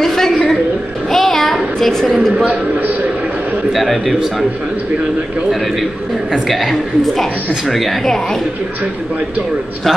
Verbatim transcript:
The finger. And takes it in the butt. That I do, son. That I do. That's gay. That's gay. That's pretty gay. Gay.